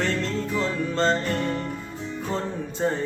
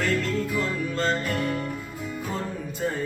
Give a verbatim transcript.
ไม่มีคนใหม่คนใจ